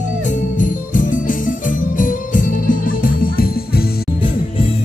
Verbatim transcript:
(no speech)